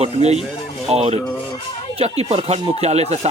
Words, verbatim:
और चक्की प्रखंड मुख्यालय से